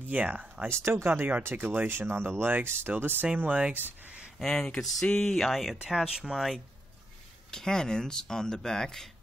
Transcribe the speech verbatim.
yeah, I still got the articulation on the legs, still the same legs, and you could see I attached my cannons on the back